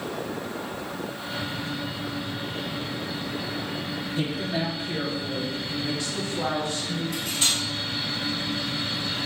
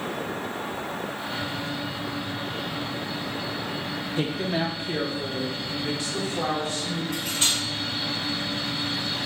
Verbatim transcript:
Take them out carefully, mix the flour smooth.